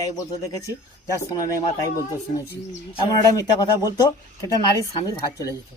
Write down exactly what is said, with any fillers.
তাই বলতে দেখেছি, যার শোনা নেই মা তাই বলতে শুনেছি। এমন একটা মিথ্যা কথা বলতো, সেটা নারীর স্বামীর ভাত চলে যেত।